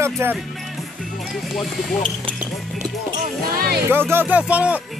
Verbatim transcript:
up, Tabby. Watch the ball. Watch the ball. Oh, nice. Go, go, go, follow up.